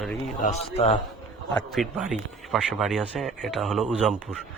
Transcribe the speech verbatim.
রাস্তা আট ফিট বাড়ি পাশে বাড়ি আছে। এটা হলো উজামপুর।